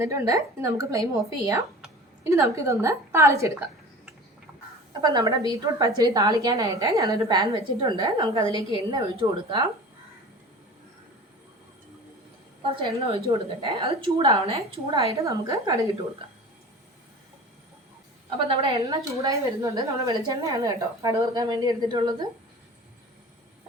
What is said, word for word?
എന്നിട്ടുണ്ട്. ഇനി നമുക്ക് flame off ചെയ്യാം. ഇനി നമുക്കിതൊന്ന് താളിച്ചെടുക്കാം. അപ്പം നമ്മുടെ ബീറ്റ്റൂട്ട് പച്ചടി താളിക്കാനായിട്ട് ഞാനൊരു പാൻ വെച്ചിട്ടുണ്ട്. നമുക്കതിലേക്ക് എണ്ണ ഒഴിച്ചു കൊടുക്കാം. കുറച്ച് എണ്ണ ഒഴിച്ചു കൊടുക്കട്ടെ. അത് ചൂടാവണേ. ചൂടായിട്ട് നമുക്ക് കടുകിട്ട് കൊടുക്കാം. അപ്പം നമ്മുടെ എണ്ണ ചൂടായി വരുന്നുണ്ട്. നമ്മുടെ വെളിച്ചെണ്ണയാണ് കേട്ടോ കടുക് വറുക്കാൻ വേണ്ടി എടുത്തിട്ടുള്ളത്.